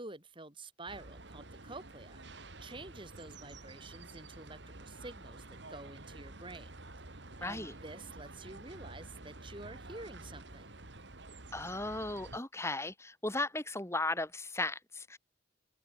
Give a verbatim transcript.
fluid-filled spiral called the cochlea changes those vibrations into electrical signals that go into your brain. Right. And this lets you realize that you are hearing something. Oh, okay. Well, that makes a lot of sense.